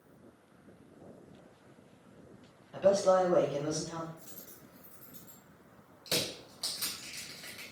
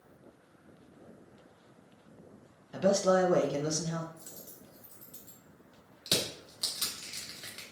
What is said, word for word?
I best lie awake and listen how